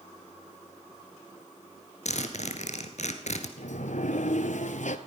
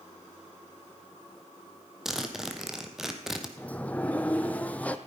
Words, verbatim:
(no speech)